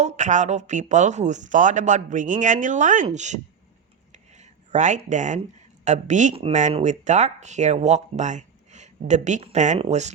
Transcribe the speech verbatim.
crowd of people who thought about bringing any lunch. Right then, a big man with dark hair walked by. The big man was